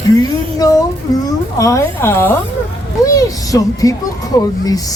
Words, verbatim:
Do you know who I am? We, some people call me